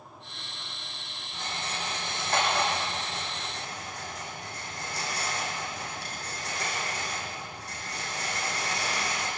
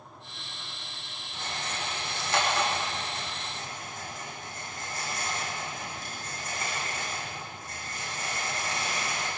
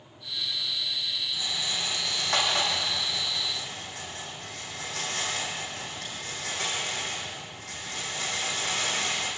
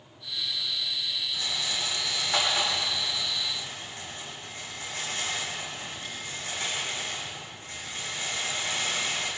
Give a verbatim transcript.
(no speech)